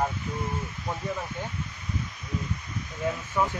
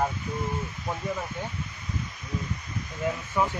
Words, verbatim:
Kartu mondial nang ke. Ransom